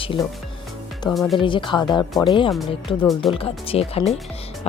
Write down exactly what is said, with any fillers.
ছিল। তো আমাদের এই যে খাওয়া দাওয়ার পরে আমরা একটু দোল দোল খাচ্ছি এখানে।